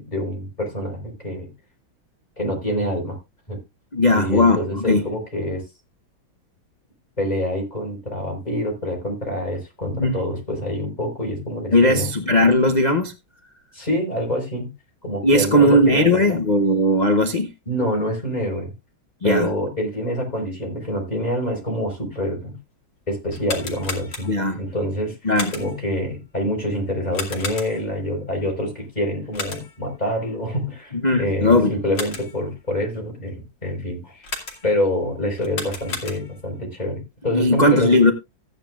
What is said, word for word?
de un personaje que, que no tiene alma. Ya, Y wow, entonces ok. él como que es, pelea ahí contra vampiros, pelea contra eso, contra Ujú. todos, pues ahí un poco, y es como una La idea es historia. superarlos, digamos. Sí, algo así, como ¿Y que es como algunos lo un quieren héroe matar. o algo así? No, no es un héroe, Ya, pero él tiene esa condición de que no tiene alma, es como súper especial, digámoslo así. ya, Entonces, claro. como que hay muchos interesados en él, hay, o- hay otros que quieren como matarlo, Ujú, eh, obvio. simplemente por, por eso, en, en fin. Pero la historia es bastante, bastante chévere. Entonces, ¿Y como que cuántos los, libros?